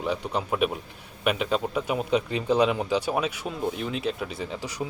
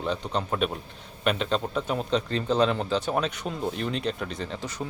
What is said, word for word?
এত কমফোর্টেবল। প্যান্টের কাপড়টা চমৎকার ক্রিম কালারের মধ্যে আছে, অনেক সুন্দর ইউনিক একটা ডিজাইন, এত সুন্দর